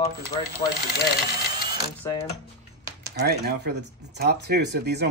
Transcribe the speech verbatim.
Is right twice a day. You know what I'm saying? All right, now for the top two. So these are